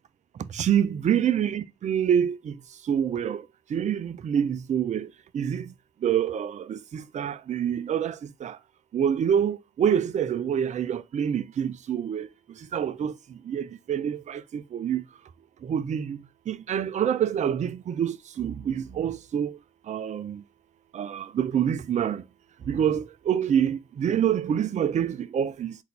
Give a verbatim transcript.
She really, really played it so well. She really, really played it so well. Is it the uh, the sister, the elder sister? Was, you know, when your sister is a lawyer and you are playing a game so well, your sister will just see here defending, fighting for you, holding you. It, and another person I will give kudos to is also um uh the policeman, because okay, do you know the policeman came to the office